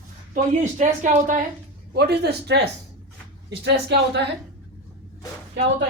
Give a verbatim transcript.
तो ये स्ट्रेस क्या होता है? What is the stress? Stress क्या होता है? क्या होता है?